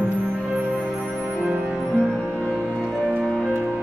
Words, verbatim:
(no speech)